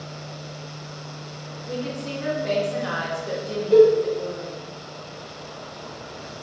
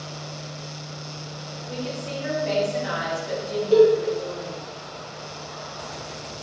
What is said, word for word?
We could see her face and eyes, but didn't know who they were.